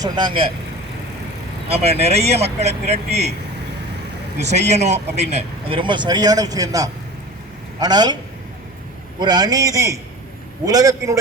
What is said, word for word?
சொன்னாங்க நம்ம நிறைய மக்களை திரட்டி இது செய்யணும் அப்படின்னு. அது ரொம்ப சரியான விஷயம்தான். ஆனால் ஒரு அநீதி உலகத்தினுடைய